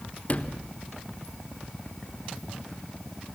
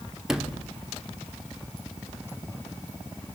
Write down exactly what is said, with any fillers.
(no speech)